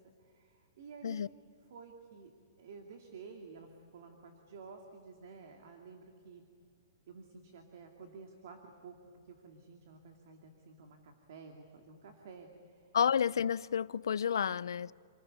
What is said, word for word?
E Aham. aí foi que eu deixei, ela ficou lá no quarto de hóspedes, né, aí lembro que eu me senti até acordei às quatro e pouco, porque eu falei: "Gente, ela vai sair daqui sem tomar café, eu vou fazer um café". Olha, você ainda se preocupou de ir lá, né.